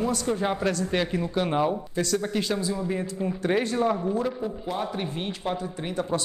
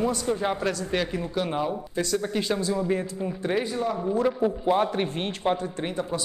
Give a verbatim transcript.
Umas que eu já apresentei aqui no canal. Perceba que estamos em um ambiente com três de largura por quatro e vinte, quatro e trinta aproximadamente.